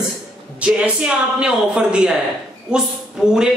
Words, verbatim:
जैसे आपने ऑफर दिया है उस पूरे